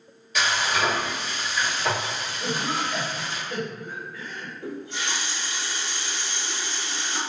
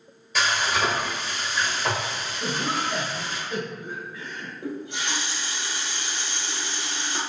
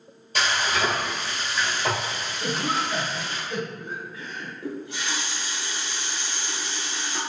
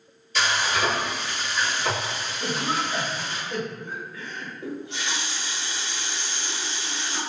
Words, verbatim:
(no speech)